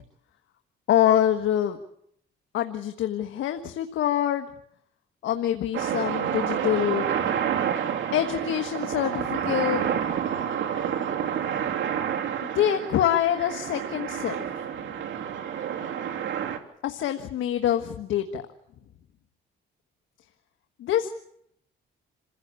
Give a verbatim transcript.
or uh, a digital health record, or maybe some digital education certificate. They acquire a second self, a self made of data. This